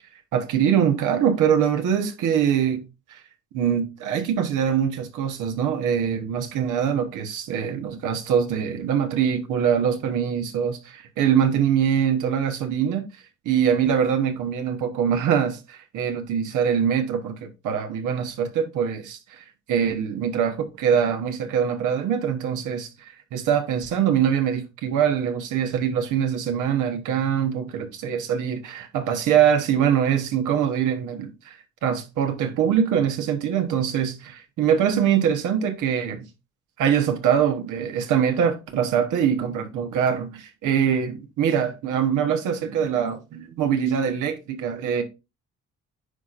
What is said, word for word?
adquirir un carro, pero la verdad es que mm, hay que considerar muchas cosas, ¿no? Eh, más que nada lo que es eh, los gastos de la matrícula, los permisos, el mantenimiento, la gasolina. Y a mí la verdad me conviene un poco más el utilizar el metro, porque para mi buena suerte, pues el, mi trabajo queda muy cerca de una parada del metro. Entonces estaba pensando, mi novia me dijo que igual le gustaría salir los fines de semana al campo, que le gustaría salir a pasear. Si bueno, es incómodo ir en el transporte público en ese sentido. Entonces, y me parece muy interesante que hayas optado de esta meta, trazarte y comprarte un carro. Eh, mira, ah, me hablaste acerca de la movilidad eléctrica. Eh,